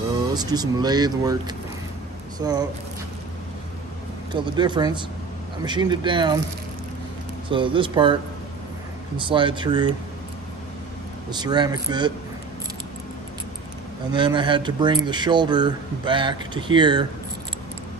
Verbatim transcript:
So let's do some lathe work. So, tell the difference, I machined it down so this part can slide through the ceramic bit. And then I had to bring the shoulder back to here